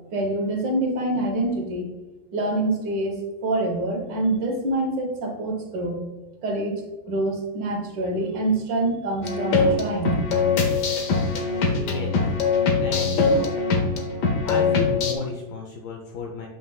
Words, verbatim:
Failure doesn't define identity, learning stays forever, and this mindset supports growth. Courage grows naturally, and strength comes from trying. Yes, and you know, I feel more responsible for my